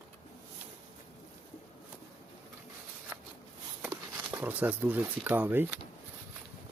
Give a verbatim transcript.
Процес дуже цікавий.